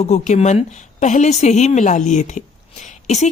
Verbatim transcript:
लोगों के मन पहले से ही मिला लिए थे। इसी